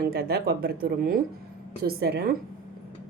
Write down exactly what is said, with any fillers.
కదా కొబ్బరి తురుము చూసారా,